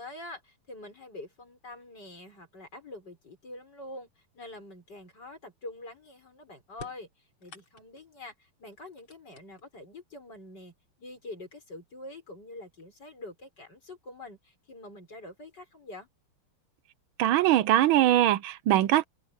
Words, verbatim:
Tới á, thì mình hay bị phân tâm nè, hoặc là áp lực về chỉ tiêu lắm luôn, nên là mình càng khó tập trung lắng nghe hơn đó bạn ơi. Vậy thì không biết nha, bạn có những cái mẹo nào có thể giúp cho mình nè, duy trì được cái sự chú ý cũng như là kiểm soát được cái cảm xúc của mình khi mà mình trao đổi với khách không vậy? Có nè, có nè, bạn có